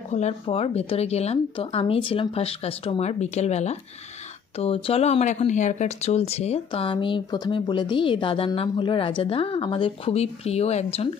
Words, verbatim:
খোলার পর ভেতরে গেলাম, তো আমি ছিলাম ফার্স্ট কাস্টমার বিকেলবেলা। তো চলো আমার এখন হেয়ার কাট চলছে। তো আমি প্রথমে বলে দিই, এই দাদার নাম হলো রাজাদা, আমাদের খুবই প্রিয় একজন